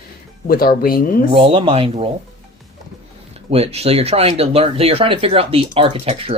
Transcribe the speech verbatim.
with our wings. Roll a mind roll. Which, so you're trying to learn, so you're trying to figure out the architecture